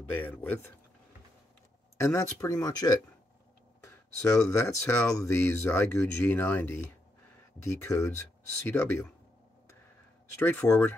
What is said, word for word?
bandwidth. And that's pretty much it. So that's how the Xiegu G ninety decodes C W. Straightforward.